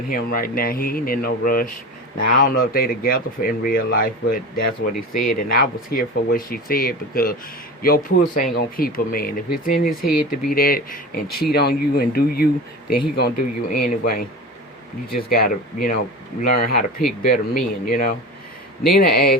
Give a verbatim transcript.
him right now. He ain't in no rush. Now, I don't know if they together for in real life, but that's what he said. And I was here for what she said, because your puss ain't going to keep a man. If it's in his head to be that and cheat on you and do you, then he going to do you anyway. You just got to, you know, learn how to pick better men, you know. Nina asked,